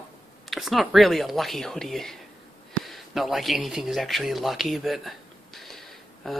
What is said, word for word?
It's not really a lucky hoodie. Not like anything is actually lucky, but... Uh,